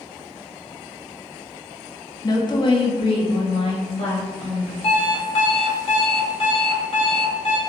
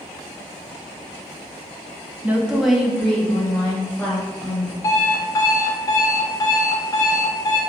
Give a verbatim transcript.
Note the way you breathe when lying flat on the